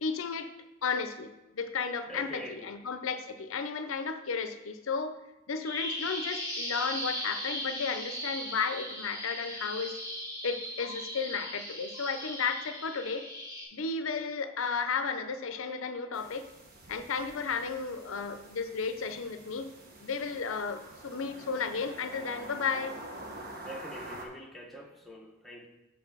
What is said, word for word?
teaching it honestly with kind of empathy and Definitely. complexity and even kind of curiosity. So the students don't just learn what happened, but they understand why it mattered and how is it is still matter today. So I think that's it for today. We will uh, have another session with a new topic, and thank you for having uh, this great session with me. We will uh, so meet soon again. Until then, bye bye. Definitely. We will catch up soon. Thank you.